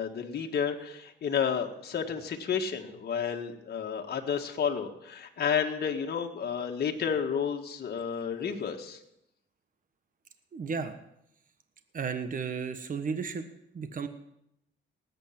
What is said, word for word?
the leader in a certain situation while uh, others follow, and uh, you know uh, later roles uh, reverse. Yeah, and uh, so leadership become